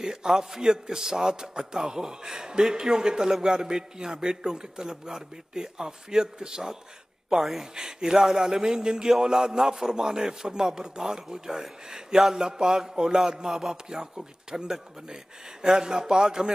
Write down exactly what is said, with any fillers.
आफियत के साथ अता हो। बेटियों के तलबगार बेटियां, बेटों के तलबगार बेटे आफियत के साथ पाएं। इलाही आलमीन जिनकी औलाद ना फरमाने फरमा बरदार हो जाए, या अल्लाह पाक औलाद माँ बाप की आंखों की ठंडक बने। ऐ अल्लाह पाक हमें